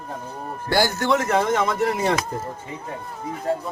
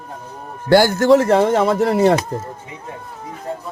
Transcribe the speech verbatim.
Bag দিতে বলি আমার জন্য নিয়ে আসতে।